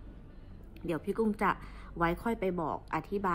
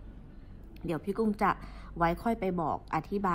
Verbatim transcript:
เดี๋ยวพี่กุ้งจะไว้ค่อยไปบอกอธิบาย